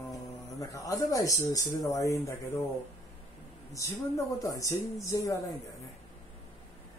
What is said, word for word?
なんかアドバイスするのはいいんだけど、自分のことは全然言わないんだよね。